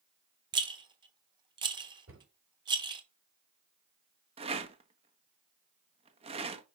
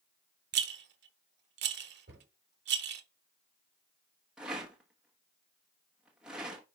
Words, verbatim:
(no speech)